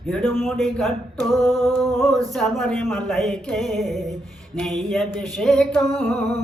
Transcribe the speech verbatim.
ఇడుముడి గట్టు శబరిమలైకే నెయ్యభిషేకం